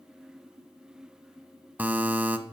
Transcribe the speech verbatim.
(no speech)